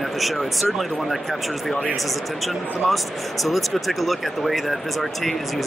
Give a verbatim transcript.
at the show. It's certainly the one that captures the audience's attention the most. So let's go take a look at the way that VizRT is using